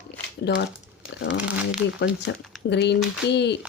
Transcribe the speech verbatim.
dot ఇది కొంచెం గ్రీన్కి